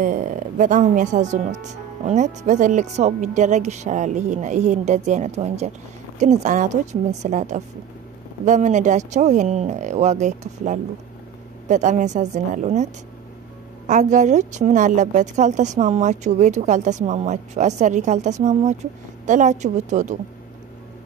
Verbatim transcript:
በጣም የሚያሳዝኑት እውነት በትልቅ ሰው ቢደረግ ይሻላል ይሄ ይሄ እንደዚህ አይነት ወንጀል ግን ህፃናቶች ምን ስላጠፉ በምን እዳቸው ይሄን ዋጋ ይከፍላሉ በጣም ያሳዝናል እውነት አጋጆች ምን አለበት ካልተስማማችሁ ቤቱ ካልተስማማችሁ አሰሪ ካልተስማማችሁ ጥላችሁ ብትወጡ